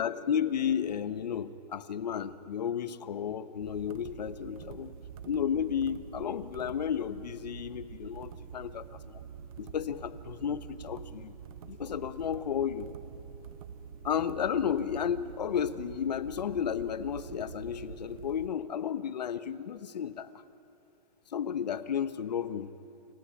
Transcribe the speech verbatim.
that maybe um, you know, as a man, you always call, you know, you always try to reach out. But, you know, maybe along the line when you're busy, maybe you're not, you can't reach out as much. This person can, does not reach out to you. This person does not call you. And I don't know, and obviously it might be something that you might not see as an issue initially, but you know, along the line, you should be noticing it that ah, somebody that claims to love me